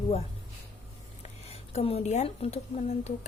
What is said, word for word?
dua. Kemudian untuk menentukan